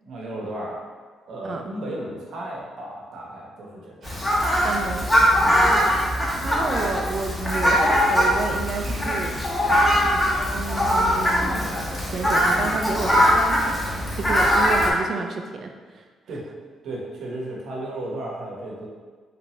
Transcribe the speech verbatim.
那牛肉段儿，呃，东北鲁菜吧，大概都是这种。那我我觉得口味应该是，水果，但是水果酸，其实我因为我不喜欢吃甜。对对，确实是它牛肉段儿还有这个。